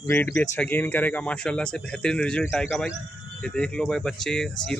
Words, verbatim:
Wait भी अच्छा gain करेगा माशाल्लाह से। बेहतरीन रिजल्ट आएगा भाई। ये देख लो भाई बच्चे हसील